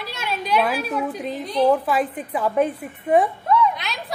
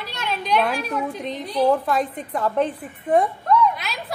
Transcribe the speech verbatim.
One, two, three, four, five, six. Abhay six.